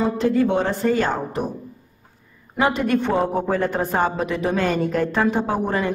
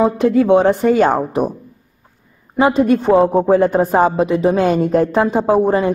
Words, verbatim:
Notte divora sei auto. Notte di fuoco quella tra sabato e domenica e tanta paura nel